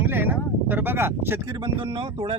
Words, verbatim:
चांगले आहे ना. तर बघा शेतकरी बंधूंनो, तोडा